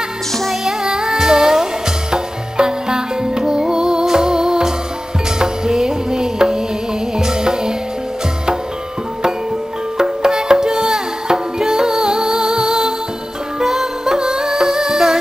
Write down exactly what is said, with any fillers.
sayang anakku dewe aduh aduh